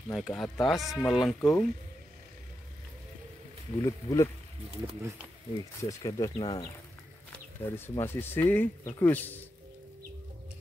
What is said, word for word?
naik ke atas, melengkung, bulat-bulat, bulat-bulat. Nih jas gadot. Nah, dari semua sisi bagus.